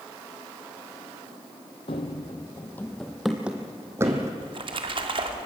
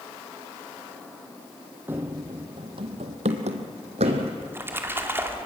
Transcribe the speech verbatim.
(no speech)